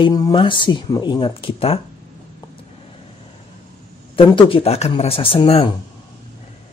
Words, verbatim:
masih mengingat kita, tentu kita akan merasa senang